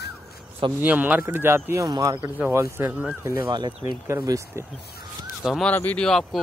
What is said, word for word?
सब्जियां मार्केट जाती है और मार्केट से होलसेल में ठेले वाले खरीद कर बेचते हैं। तो हमारा वीडियो आपको